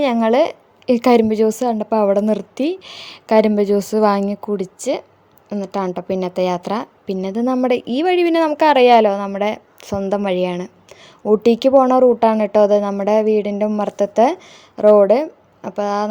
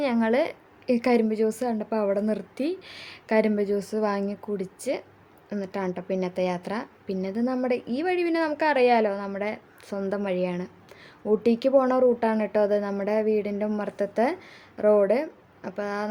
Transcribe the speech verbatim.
ഞങ്ങൾ കരിമ്പ് ജ്യൂസ് കണ്ടപ്പോൾ അവിടെ നിർത്തി കരിമ്പ് ജ്യൂസ് വാങ്ങി കുടിച്ച് എന്നിട്ടാണ് കേട്ടോ പിന്നത്തെ യാത്ര. പിന്നെ ഇത് നമ്മുടെ ഈ വഴി പിന്നെ നമുക്കറിയാമല്ലോ, നമ്മുടെ സ്വന്തം വഴിയാണ്. ഊട്ടിക്ക് പോണ റൂട്ടാണ് കേട്ടോ അത്, നമ്മുടെ വീടിൻ്റെ ഉമ്മറത്തത്തെ റോഡ്. അപ്പോൾ